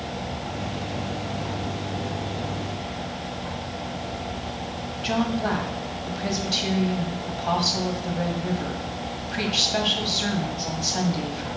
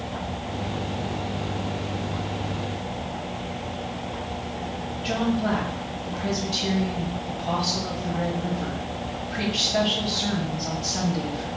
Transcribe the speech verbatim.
John Platt, a Presbyterian apostle of the Red River, preached special sermons on Sunday for